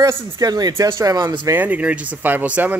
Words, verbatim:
Interested in scheduling a test drive on this van, you can reach us at five oh seven,